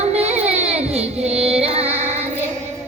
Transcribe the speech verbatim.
મેરી ઘેરા